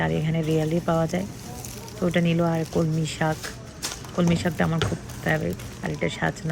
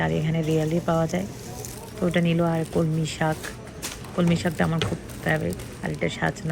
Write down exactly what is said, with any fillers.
আর এখানে রিয়ালি পাওয়া যায়। তো ওটা নিল। আর কলমি শাক, কলমি শাকটা আমার খুব ফেভারিট। আর এটা সাজনা।